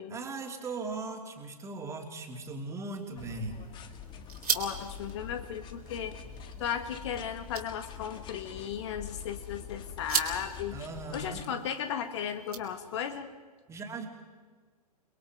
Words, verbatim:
Ah, estou ótimo, estou ótimo, estou muito bem. Ótimo, viu, meu filho? Porque tô aqui querendo fazer umas comprinhas, não sei se você sabe. Ah, Eu já te contei que eu tava querendo comprar umas coisas? já